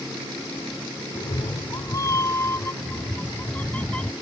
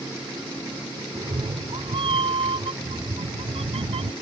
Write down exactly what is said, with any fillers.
(no speech)